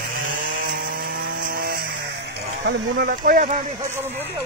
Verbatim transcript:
खाली मुनालाई कोही आफाले खर्च गर्नु पर्यो।